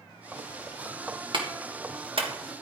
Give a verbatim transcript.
(no speech)